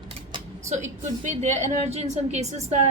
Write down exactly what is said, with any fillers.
So it could be their energy in some cases that